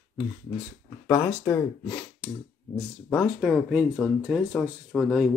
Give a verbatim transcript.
Baxter, Baxter opinions on ten stars for nine.